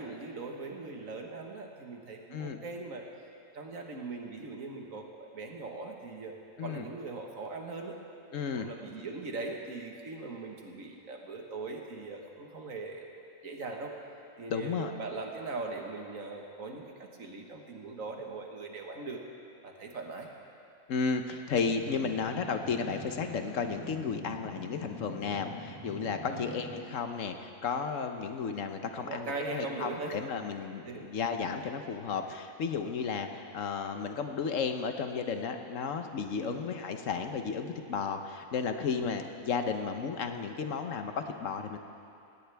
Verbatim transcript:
Ví dụ như đối với người lớn ăn á, thì mình thấy cũng ô Ừm. kê, nhưng mà trong gia đình mình, ví dụ như mình có bé nhỏ á, thì, ờ, hoặc là Ừm. những người họ khó ăn hơn á, hoặc là Ừm. bị dị ứng gì đấy, thì khi mà mình chuẩn bị, à, bữa tối thì, ờ, cũng không hề dễ dàng đâu. Thì Đúng rồi. bạn làm thế nào để mình, ờ, có những cái cách xử lý trong tình huống đó để mọi người đều ăn được và thấy thoải mái? Ừm, thì như mình nói đó, đầu tiên là bạn phải xác định coi những cái người ăn là những cái thành phần nào, ví dụ như là có trẻ em À. hay không nè, có những người nào người ta Và không có ăn được cay cái đó hay hay không không, nữa ha? để mà mình Ừ. gia giảm cho nó phù hợp. Ví dụ như là, ờ, mình có một đứa em ở trong gia đình á, nó bị dị ứng với hải sản và dị ứng với thịt bò, nên là khi mà gia đình mà muốn ăn những cái món nào mà có thịt bò thì mình